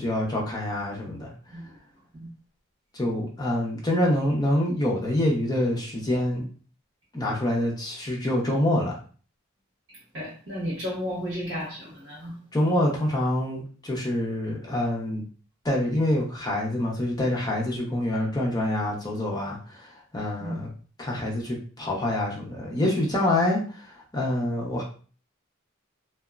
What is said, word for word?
需要照看呀什么的。就嗯，真正能能有的业余的时间拿出来的，其实只有周末了。对，那你周末会去干什么呢？周末通常就是嗯，带着因为有孩子嘛，所以就带着孩子去公园儿转转呀、走走啊，嗯、嗯看孩子去跑跑呀什么的。也许将来，嗯、我